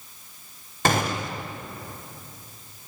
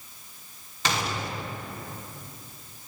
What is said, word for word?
(no speech)